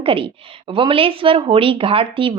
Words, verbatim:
કરી વિમલેશ્વર હોળી ઘાટથી